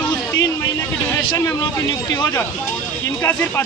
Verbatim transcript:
तीन महीने की ड्यूरेशन में हम लोग की नियुक्ति हो जाती है। इनका सिर्फ